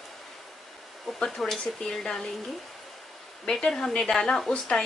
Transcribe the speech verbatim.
ऊपर थोड़े से तेल डालेंगे। बैटर हमने डाला उस टाइम